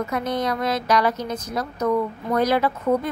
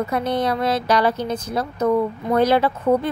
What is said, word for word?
ওখানে আমি ডালা কিনেছিলাম। তো মহিলাটা খুবই